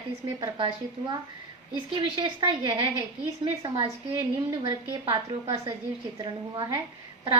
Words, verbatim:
इसमें प्रकाशित हुआ। इसकी विशेषता यह है कि इसमें समाज के निम्न वर्ग के पात्रों का सजीव चित्रण हुआ है।